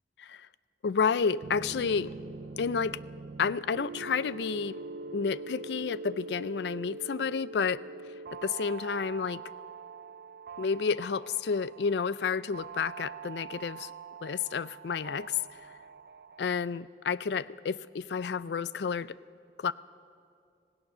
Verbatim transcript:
Right, actually and, like, I'm I don't try to be nitpicky at the beginning when I meet somebody, but at the same time, like, maybe it helps to you know, if I were to look back at the negatives list of my ex, and I could at if if I have rose-colored gla